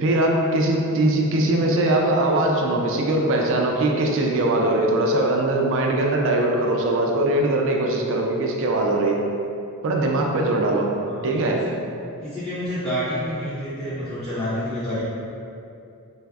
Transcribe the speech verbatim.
फिर आप किसी किसी किसी में से आप आवाज सुनो किसी की और पहचानो कि किस चीज की आवाज हो रही है, थोड़ा सा अंदर माइंड के अंदर डाइवर्ट करो उस आवाज को, रीड करने की कोशिश करो कि किसकी आवाज हो रही है, थोड़ा दिमाग पे जोर डालो। ठीक हाँ, है। इस इसीलिए मुझे गाड़ी भी भेज देते हैं, मतलब चलाने के लिए गाड़ी।